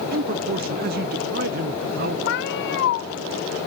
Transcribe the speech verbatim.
And of course, as you describe him, well,